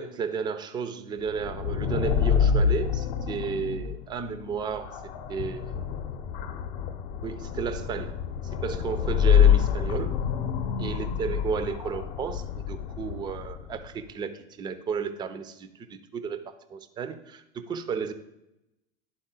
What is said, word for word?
La dernière chose, la dernière, le dernier pays où je suis allé, c'était un mémoire, c'était oui, c'était l'Espagne. C'est parce qu'en fait j'ai un ami espagnol et il était avec moi à l'école en France et du coup euh, après qu'il a quitté l'école, il a terminé ses études et tout, il est reparti en Espagne. Du coup je suis allé